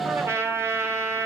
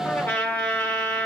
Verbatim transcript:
(no speech)